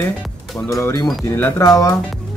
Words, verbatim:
Cuando lo abrimos tiene la traba.